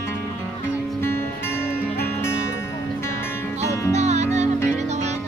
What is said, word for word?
(no speech)